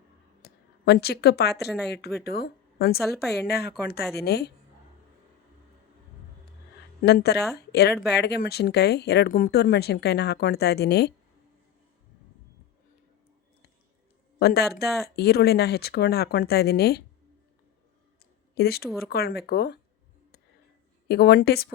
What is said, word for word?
ಒಂದು ಚಿಕ್ಕ ಪಾತ್ರೆನ ಇಟ್ಬಿಟ್ಟು ಒಂದು ಸ್ವಲ್ಪ ಎಣ್ಣೆ ಹಾಕ್ಕೊಳ್ತಾ ಇದ್ದೀನಿ. ನಂತರ ಎರಡು ಬ್ಯಾಡಗೆ ಮೆಣಸಿನ್ಕಾಯಿ, ಎರಡು ಗುಂಟೂರು ಮೆಣಸಿನ್ಕಾಯಿನ ಹಾಕ್ಕೊಳ್ತಾ ಇದ್ದೀನಿ. ಒಂದು ಅರ್ಧ ಈರುಳ್ಳಿನ ಹೆಚ್ಕೊಂಡು ಹಾಕ್ಕೊಳ್ತಾ ಇದ್ದೀನಿ. ಇದಿಷ್ಟು ಹುರ್ಕೊಳ್ಬೇಕು. ಈಗ ಒನ್ ಟೀ ಸ್ಪೂನ್